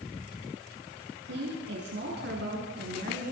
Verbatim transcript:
Three, a small turbo, and narrator